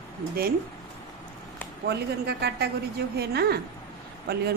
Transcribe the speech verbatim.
then polygon का category जो है ना, पॉलीगन